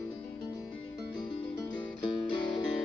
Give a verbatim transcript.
(no speech)